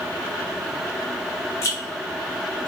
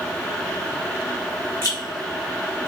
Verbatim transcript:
(no speech)